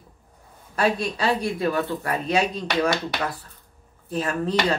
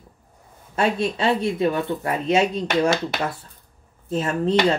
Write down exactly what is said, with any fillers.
Alguien, alguien te va a tocar y alguien que va a tu casa, que es amiga